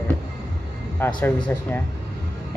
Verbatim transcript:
uh, servicesnya.